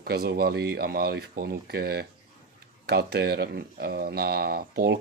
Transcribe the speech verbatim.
ukazovali a mali v ponuke kater na polku.